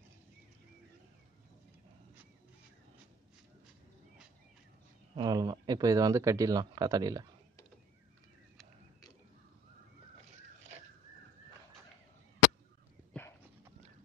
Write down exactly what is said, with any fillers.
அவ்வளோதான். இப்போ இதை வந்து கட்டிடலாம் காத்தாடியில்.